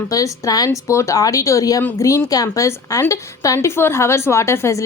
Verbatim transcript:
campus, transport, auditorium, green campus and twenty-four hours water facility.